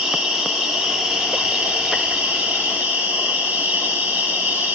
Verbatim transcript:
(no speech)